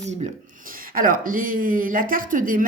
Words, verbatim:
visible. Alors, les, la carte des